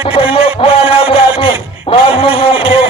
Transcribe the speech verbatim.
Bwana Abdul, Mwalimu